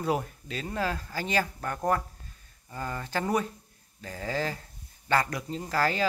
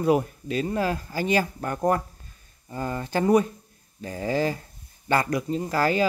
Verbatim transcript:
rồi đến anh em bà con uh, chăn nuôi để đạt được những cái